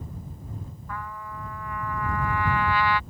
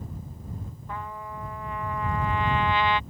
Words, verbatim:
(no speech)